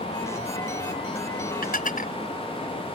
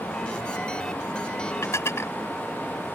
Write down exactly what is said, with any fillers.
(no speech)